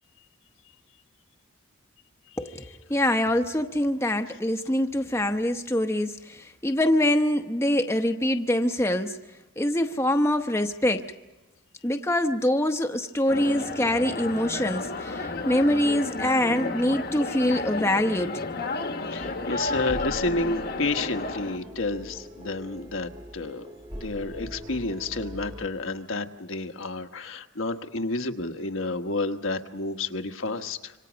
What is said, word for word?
Yeah, I also think that listening to family stories, even when they repeat themselves, is a form of respect because those stories carry emotions, memories, and need to feel valued. Yes, uh, listening patiently tells them that uh, their experience still matter and that they are not invisible in a world that moves very fast.